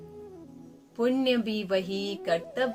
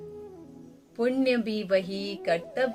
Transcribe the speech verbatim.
पुण्य भी वही, कर्तव्य